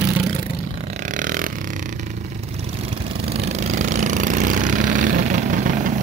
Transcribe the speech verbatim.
(no speech)